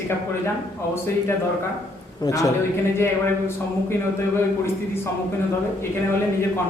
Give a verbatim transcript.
Checkup করে যান, অবশ্যই এটা দরকার। তাহলে ওইখানে যে একবারে সম্মুখীন হতে হবে, ওই পরিস্থিতির সম্মুখীন হতে হবে। এখানে হলে নিজের